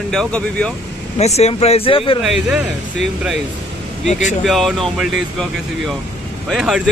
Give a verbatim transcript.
आओ कभी भी आओ। मैं सेम प्राइस है? फिर प्राइस है, सेम प्राइस। वीकेंड पे आओ, नॉर्मल डेज पे आओ, कैसे भी आओ भाई, हर